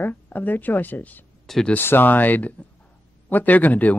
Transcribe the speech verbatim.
of their choices. To decide what they're going to do